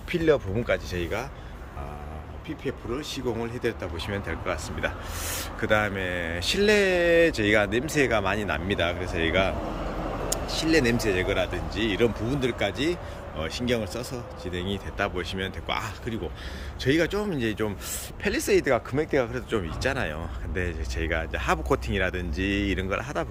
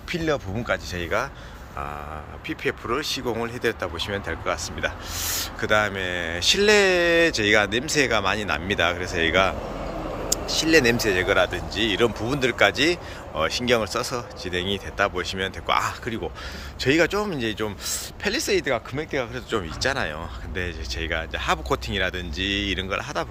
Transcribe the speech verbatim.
필러 부분까지 저희가 아, 피피에프를 시공을 해드렸다 보시면 될 것 같습니다. 그 다음에 실내 저희가 냄새가 많이 납니다. 그래서 저희가 실내 냄새 제거라든지 이런 부분들까지 어, 신경을 써서 진행이 됐다 보시면 됐고, 아 그리고 저희가 좀 이제 좀 팰리세이드가 금액대가 그래도 좀 있잖아요. 근데 이제 저희가 이제 하부 코팅이라든지 이런 걸 하다